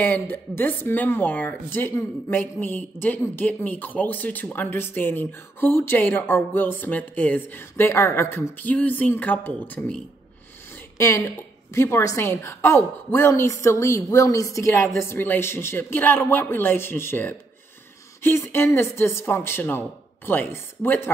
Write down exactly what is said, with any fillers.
And this memoir didn't make me, didn't get me closer to understanding who Jada or Will Smith is. They are a confusing couple to me. And people are saying, oh, Will needs to leave. Will needs to get out of this relationship. Get out of what relationship? He's in this dysfunctional place with her.